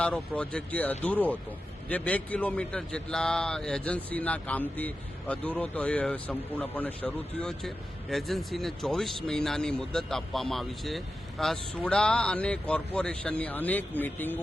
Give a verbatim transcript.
સારો પ્રોજેક્ટ જે અધૂરો હતો, જે બે કિલોમીટર જેટલા એજન્સીના કામથી અધૂરો તો એ સંપૂર્ણપણે શરૂ થયો છે. એજન્સીને ચોવીસ મહિનાની મુદત આપવામાં આવી છે. સુડા અને કોર્પોરેશનની અનેક મિટિંગો